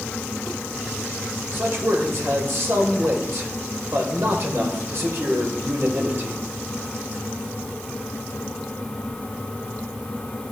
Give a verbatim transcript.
Such words had some weight, but not enough to secure unanimity.